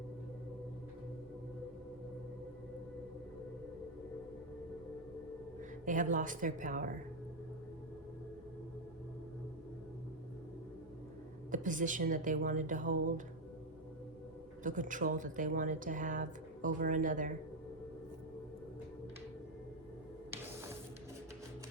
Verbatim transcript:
They have lost their power. The position that they wanted to hold, the control that they wanted to have over another.